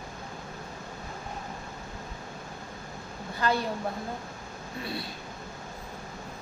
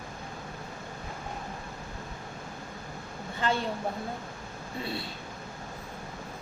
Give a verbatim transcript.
भाइयों बहनों,